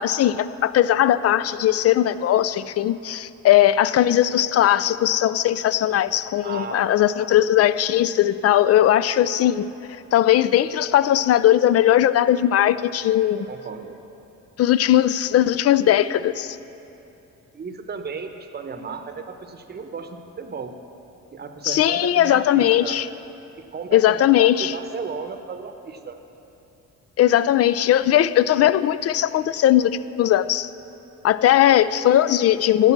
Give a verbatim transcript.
assim, apesar da parte de ser um negócio, enfim, é, as camisas dos clássicos são sensacionais, com as assinaturas dos artistas e tal. Eu acho, assim, talvez dentre os patrocinadores a melhor jogada de marketing dos últimos, das últimas décadas. Isso também expande a marca até para pessoas que não gostam de futebol. Sim, exatamente. Exatamente. Barcelona para o artista. Exatamente. Eu, vejo, eu tô vendo muito isso acontecer nos últimos anos. Até fãs de, de música